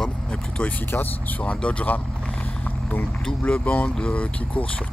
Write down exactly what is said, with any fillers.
mais plutôt efficace sur un Dodge Ram. Donc double bande qui court sur